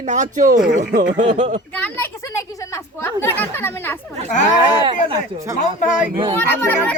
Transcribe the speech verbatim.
নাচো গান নাই কিছু নাই কিছু নাচবো আপনারা গান আমি নাচবো হ্যাঁ নাচো ভাই